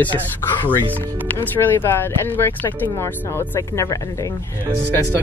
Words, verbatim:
It's just crazy. It's really bad, and we're expecting more snow. It's like never ending. Yeah, is this guy still